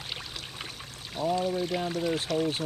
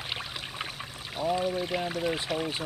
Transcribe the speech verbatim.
all the way down to those holes